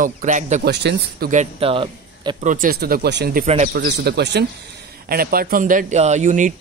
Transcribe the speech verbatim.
crack the questions to get uh, approaches to the question, different approaches to the question. And apart from that, uh, you need